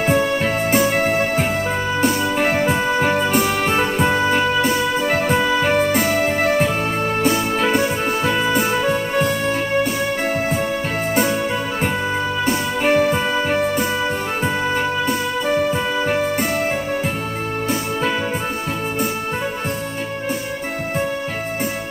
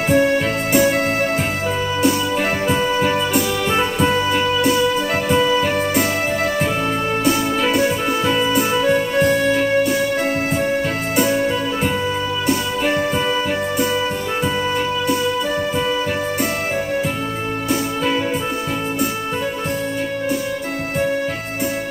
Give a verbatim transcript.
(no speech)